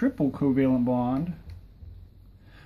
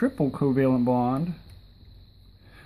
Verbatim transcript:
triple covalent bond.